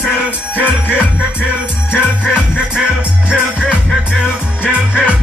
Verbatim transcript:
kill, kill, kill, kill, kill, kill, kill, kill, kill, kill, kill, kill, kill, kill.